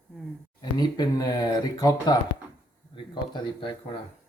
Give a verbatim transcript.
Mm.อันนี้เป็นริคอตต้าริคอตต้าdi pecora